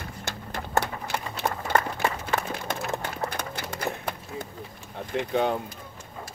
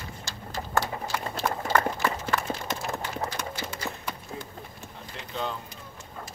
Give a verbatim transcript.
I think um